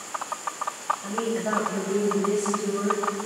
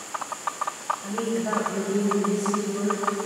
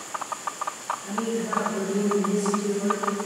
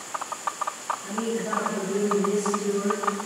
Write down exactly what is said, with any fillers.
I mean, about the being this word.